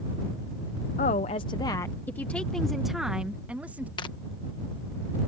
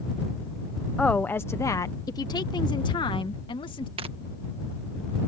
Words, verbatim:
Oh, as to that, if you take things in time and listen to